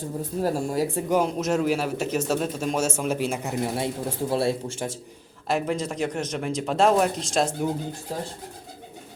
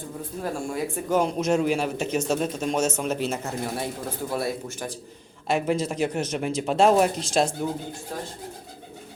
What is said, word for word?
Po prostu nie wiadomo, jak gołąb użeruje nawet taki ozdobny, to te młode są lepiej nakarmione i po prostu wolę je puszczać. A jak będzie taki okres, że będzie padało jakiś czas długi czy coś,